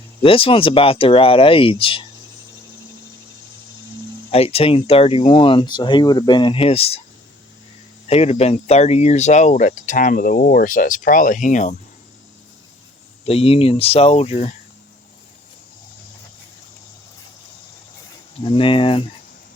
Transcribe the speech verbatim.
This one's about the right age. eighteen thirty-one, so he would have been in his, he would have been thirty years old at the time of the war, so it's probably him. The Union soldier. And then